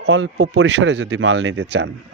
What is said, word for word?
অল্প পরিসরে যদি মাল নিতে চান